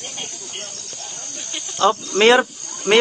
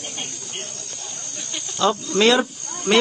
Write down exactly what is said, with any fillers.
Oh, Mayor